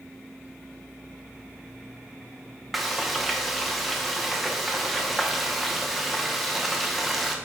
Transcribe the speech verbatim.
(no speech)